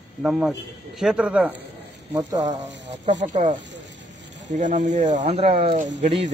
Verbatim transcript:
ನಮ್ಮ ಕ್ಷೇತ್ರದ ಮತ್ತು ಅಕ್ಕಪಕ್ಕ ಈಗ ನಮಗೆ ಆಂಧ್ರ ಗಡಿ ಇದೆ.